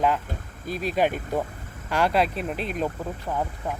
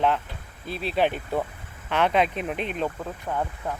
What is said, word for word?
E V ಗಾಡಿದ್ದು. ಹಾಗಾಗಿ ನೋಡಿ ಇಲ್ಲೊಬ್ಬರು charge